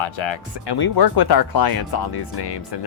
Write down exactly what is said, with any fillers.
projects, and we work with our clients on these names, and